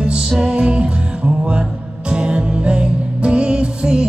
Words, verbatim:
Say what can make me feel